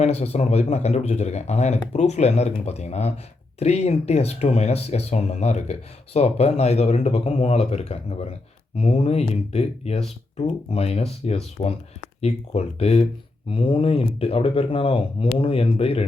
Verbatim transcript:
Minus S ஒன்னோட மதிப்பு நான் கண்டுபிடிச்சி வச்சுருக்கேன். ஆனால் எனக்கு ப்ரூஃபில் என்ன இருக்குதுன்னு பார்த்தீங்கன்னா three into S two minus S ஒன்று தான் இருக்குது. ஸோ அப்போ நான் இதை ரெண்டு பக்கம் மூணால் பெருக்கிறேன். இங்கே பாருங்கள், மூணு into S two minus S one equal to மூணு இன்ட்டு அப்படியே பெருக்கினாலும் மூணு என் பை ரெண்டு